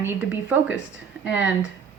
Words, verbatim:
I need to be focused, and